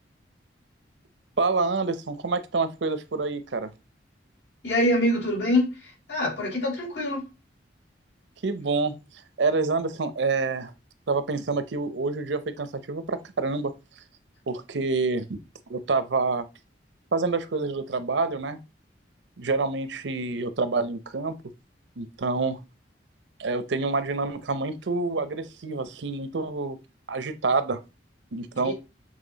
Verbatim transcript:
Fala, Anderson, como é que estão as coisas por aí, cara? E aí, amigo, tudo bem? Ah, por aqui tá tranquilo. Que bom. Eras, Anderson, é, tava pensando aqui, hoje o dia foi cansativo pra caramba, porque eu tava fazendo as coisas do trabalho, né? Geralmente eu trabalho em campo, então é, eu tenho uma dinâmica muito agressiva, assim, muito agitada. Então, E,